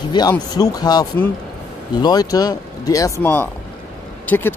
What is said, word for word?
wie am Flughafen Leute, die erstmal Ticket